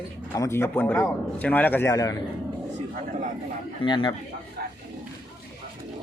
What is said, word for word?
เอามากินกับปนปลาดุกจังน้อยแล้วก็แล้วแล้วนี่แม่นครับ